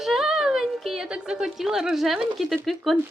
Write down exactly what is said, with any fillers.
Рожевенький, я так захотіла рожевенький такий конфет.